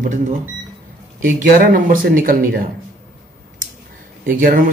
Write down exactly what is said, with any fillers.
Button दो। ग्यारह number से निकल नहीं रहा, ग्यारह नंबर